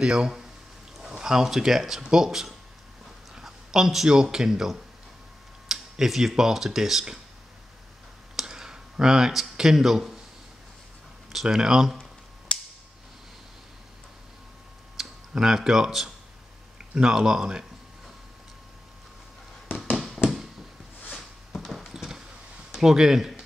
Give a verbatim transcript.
Video of how to get books onto your Kindle if you've bought a disc. Right, Kindle, turn it on, and I've got not a lot on it. Plug in